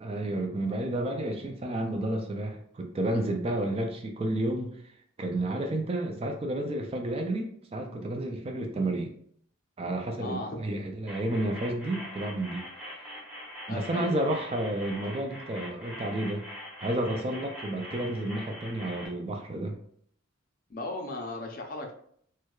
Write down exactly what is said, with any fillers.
ايوه، بقالي ده بقالي عشرين سنه يا عم بتدرب سباحه. كنت بنزل بقى اقول لكش كل يوم. كان عارف انت، ساعات كنت بنزل الفجر اجري، وساعات كنت بنزل الفجر التمارين، على حسب ال- اه. هي ايام النفاس دي كنت بعمل دي. بس انا عايز اروح آه، الموضوع اللي انت قلت عليه ده، عايز اتسلق وبعد كده انزل الناحيه التانيه على البحر ده. ما هو ما رشحه لك